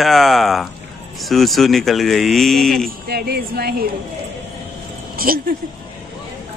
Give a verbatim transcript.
सूसू निकल गई। Daddy is my hero.